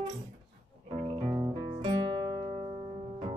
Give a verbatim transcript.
(no speech)